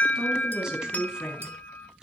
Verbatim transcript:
Donovan was a true friend.